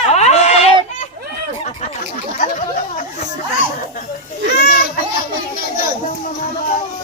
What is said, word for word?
Ay!